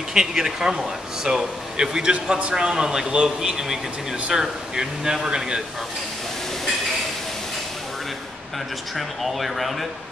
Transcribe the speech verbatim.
you can't get it caramelized. So if we just putz around on like low heat and we continue to serve, you're never gonna get it caramelized. We're gonna kind of just trim all the way around it.